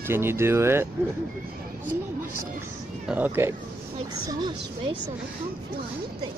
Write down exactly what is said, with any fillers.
Can you do it? Okay. Like so much space and I can't feel anything.